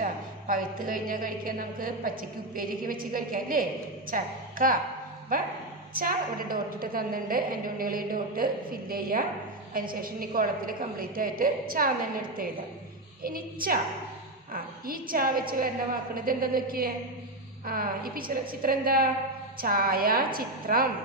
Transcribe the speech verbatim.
പഴുത്ത് കഴിഞ്ഞാൽ കഴിക്കാൻ നമുക്ക് പച്ചയ്ക്ക് ഉപ്പേരിക്ക് വെച്ച് കഴിക്കാം അല്ലേ, ചക്ക. അപ്പം ച ഇവിടെ ഡോട്ടിട്ട് തന്നിട്ടുണ്ട്. എൻ്റെ ഉണ്ണികൾ ഈ ഡോട്ട് ഫില്ല് ചെയ്യാം. അതിനുശേഷം ഈ കോളത്തിൽ കംപ്ലീറ്റ് ആയിട്ട് ച തന്നെ എടുത്ത് എഴുതാം. ഇനി ച, ആ ഈ ച വെച്ച് വരുന്ന വാക്കുന്നത് എന്താ നോക്കിയേ, ആ ഈ പിക്ചർ ചിത്രം എന്താ, ഛായാ ചിത്രം.